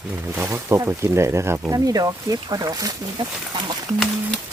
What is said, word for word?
นี่ดอกผักตบก็กินได้นะครับผมถ้ามีดอกเก็บก็ดอกก็กินก็ทำแบบ